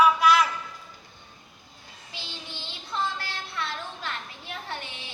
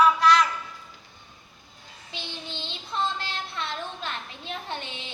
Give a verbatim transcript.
ข้อกลางปีนี้พ่อแม่พาลูกหลานไปเที่ยวทะเล